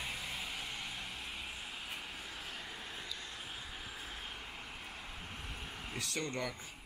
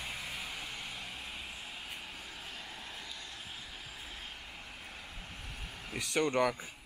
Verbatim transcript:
It's so dark.